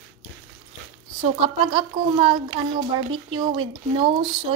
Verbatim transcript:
So kapag ako mag ano barbecue with no soy